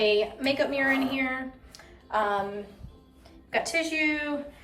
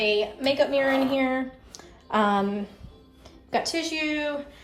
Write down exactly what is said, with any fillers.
a makeup mirror in here. Um, got tissue,